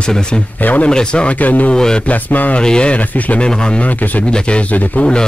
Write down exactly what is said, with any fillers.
Sébastien. Et on aimerait ça, hein, que nos euh, placements R E E R affichent le même rendement que celui de la Caisse de dépôt, là.